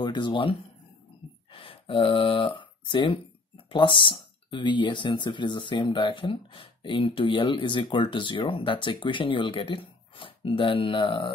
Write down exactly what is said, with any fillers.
So it is one. Uh, same plus V A, since if it is the same direction, into L is equal to zero. That's the equation, you will get it. Then uh,